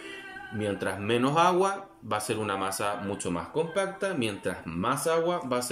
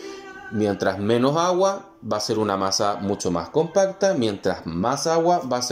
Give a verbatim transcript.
Mientras menos agua va a ser una masa mucho más compacta, mientras más agua va a ser